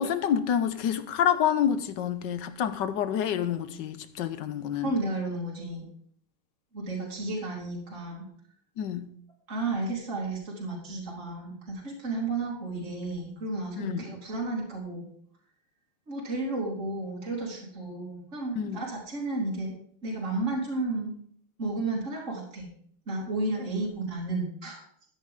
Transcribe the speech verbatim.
선택 못하는 거지. 계속 하라고 하는 거지. 너한테 답장 바로바로 해 이러는 거지. 집착이라는 거는. 그럼 내가 이러는 거지. 뭐 내가 기계가 아니니까. 응, 아, 알겠어, 알겠어. 좀 맞춰주다가 그냥 삼십 분에 한 번 하고 이래. 그러고 나서도 응, 걔가 불안하니까 뭐, 뭐 데리러 오고, 데려다 주고. 그냥 응, 나 자체는 이게 내가 맘만 좀 먹으면 편할 것 같아. 난 오히려 A보다는.